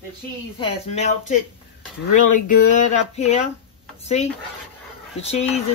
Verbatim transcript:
The cheese has melted really good up here. See? The cheese is